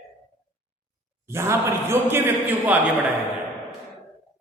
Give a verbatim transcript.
यहां पर योग्य व्यक्तियों को आगे बढ़ाया जाए।